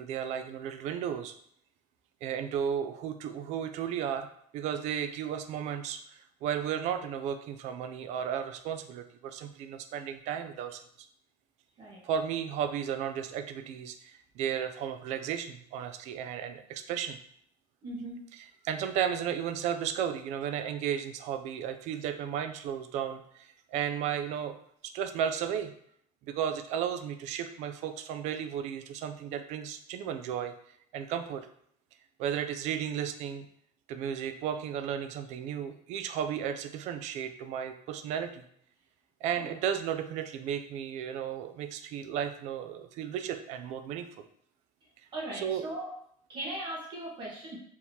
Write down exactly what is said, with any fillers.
They are like, you know, little windows uh, into who tru- who we truly are, because they give us moments where we're not, you know, working from money or our responsibility, but simply, you know, spending time with ourselves. Right. For me, hobbies are not just activities; they're a form of relaxation, honestly, and, and expression. Mm-hmm. And sometimes, you know, even self-discovery. You know, when I engage in this hobby, I feel that my mind slows down and my, you know, stress melts away, because it allows me to shift my focus from daily worries to something that brings genuine joy and comfort. Whether it is reading, listening to music, walking, or learning something new, each hobby adds a different shade to my personality, and it does not definitely make me, you know, makes feel life, you know, feel richer and more meaningful. All right. So So, can I ask you a question?